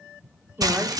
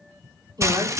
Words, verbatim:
Well,